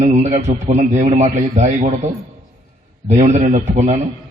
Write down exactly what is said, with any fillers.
ముందుగా చెప్పుకున్నాను, దేవుడి మాటలు దాయకూడదు, దేవుడి దగ్గర ఒప్పుకున్నాను.